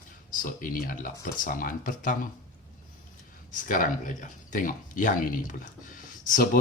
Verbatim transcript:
So, ini adalah persamaan pertama. Sekarang belajar. Tengok, yang ini pula. Sebut